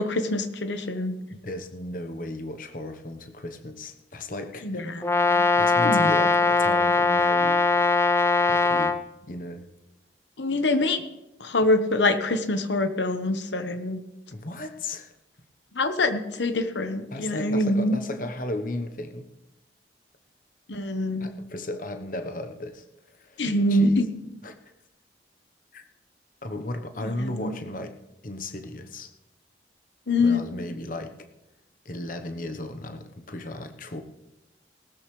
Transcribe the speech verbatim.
Christmas tradition. There's no way you watch horror films for Christmas. That's like yeah. that's meant to be like a time of you, you know. I mean, they make horror like Christmas horror films. So what? How's that so different? That's, you like, know? that's, like a, that's like a Halloween thing. Mm. I, I've never heard of this. Jeez. Oh, what about? I remember watching like Insidious mm. when I was maybe like eleven years old, and I'm pretty sure I like tra-